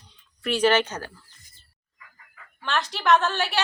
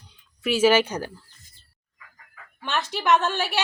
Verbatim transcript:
ফ্রিজে রাখা দেন। মাছটি বাজার লেগে